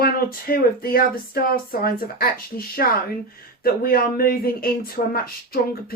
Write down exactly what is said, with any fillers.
one or two of the other star signs have actually shown that we are moving into a much stronger